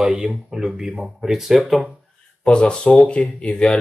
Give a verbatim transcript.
своим любимым рецептом по засолке и вялению